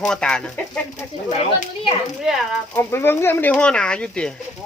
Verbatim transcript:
ห่อตาน่ะมันหนาวเอาไปเบิ่งเงื่อนมันได้ห่อหนาอยู่ติ